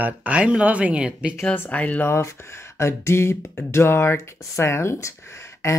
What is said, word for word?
But I'm loving it because I love a deep, dark scent.